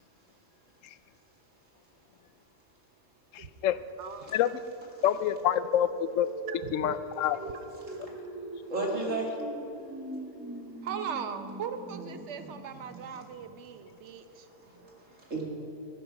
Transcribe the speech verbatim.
Yeah, don't be, don't be a white boy to speak to my child. What you say? Hold on. Who the fuck just said something about my drum being big, bitch?